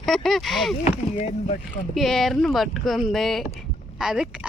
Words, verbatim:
ఏరును పట్టుకుంది అది